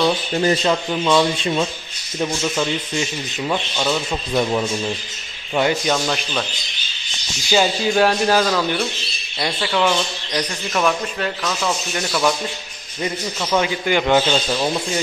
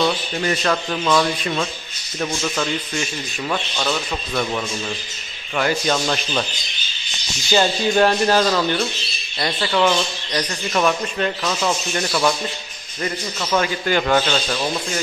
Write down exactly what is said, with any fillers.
Demin şey attığım mavi dişim var. Bir de burada sarı su yeşil dişim var. Araları çok güzel bu arada onların. Gayet iyi anlaştılar. Dişi erkeği beğendi, nereden anlıyorum? Ense kabarmış, ensesini kabartmış ve kanat altı tüylerini kabartmış. Ve ritmik kafa hareketleri yapıyor arkadaşlar. Olması